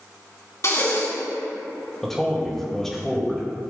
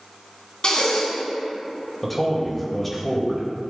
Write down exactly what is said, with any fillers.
A tall youth rushed forward.